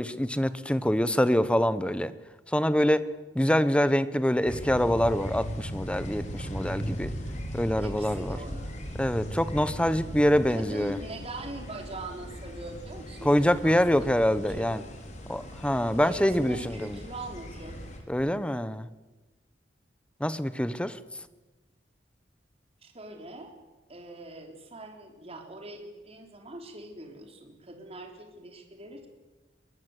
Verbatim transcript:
İçine tütün koyuyor, sarıyor falan böyle. Sonra böyle güzel güzel renkli böyle eski arabalar var. altmış model, yetmiş model gibi. Öyle arabalar var. Evet, çok nostaljik bir yere benziyor. Neden bacağına sarıyor biliyor musun? Koyacak bir yer yok herhalde yani. Ha, ben şey gibi düşündüm. Öyle mi? Nasıl bir kültür? Şöyle, e, sen ya oraya gittiğin zaman şeyi görüyorsun. Kadın erkek ilişkileri